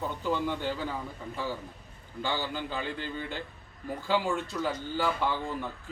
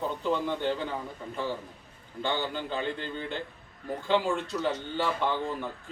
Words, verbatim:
പുറത്തു വന്ന ദേവനാണ് ഖണ്ഡാകർണൻ. ഖണ്ഡാകർണൻ കാളിദേവിയുടെ മുഖമൊഴിച്ചുള്ള എല്ലാ ഭാഗവും നക്കി